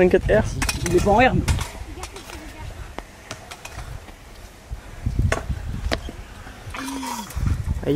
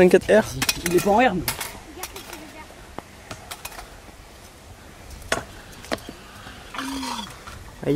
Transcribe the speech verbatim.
vingt-quatre R. Il est pas en herbe.